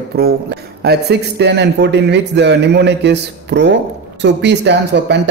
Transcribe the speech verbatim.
Pro. At six, ten and fourteen weeks, the mnemonic is Pro. So P stands for pentavalent